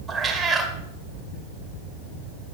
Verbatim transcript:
(no speech)